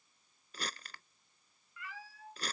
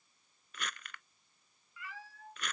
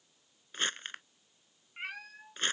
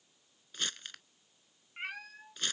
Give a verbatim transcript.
(no speech)